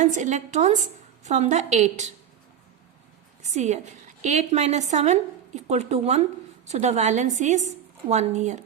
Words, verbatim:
electrons from the eight. See here, eight minus seven equal to one. So the valence is one here.